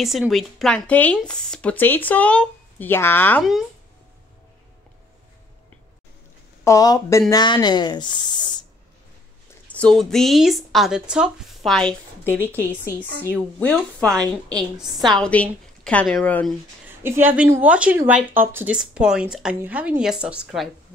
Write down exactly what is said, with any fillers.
seasoned with plantains, potato, yam, or bananas. So these are the top five delicacies you will find in Southern Cameroon. If you have been watching right up to this point and you haven't yet subscribed,